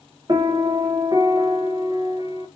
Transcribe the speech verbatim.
(no speech)